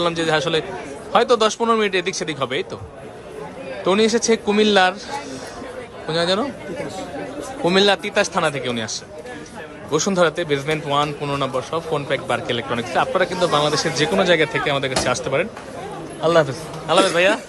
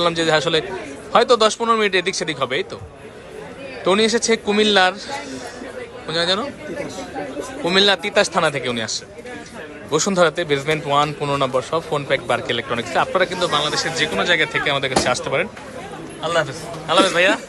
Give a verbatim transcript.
বললাম যে আসলে হয়তো দশ পনেরো মিনিট এদিক সেদিক হবে, এই তো। তো উনি এসেছে কুমিল্লার, জানো কুমিল্লা তিতাস থানা থেকে উনি আসছে বসুন্ধরাতে, বেসমেন্ট ওয়ান, পনেরো নম্বর সব, ফোন প্যাক বার্ক ইলেকট্রনিক্স। আপনারা কিন্তু বাংলাদেশের যে কোনো জায়গা থেকে আমাদের কাছে আসতে পারেন। আল্লাহ হাফেজ। আল্লাহ হাফেজ ভাইয়া।